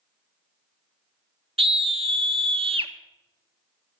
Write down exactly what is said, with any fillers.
(no speech)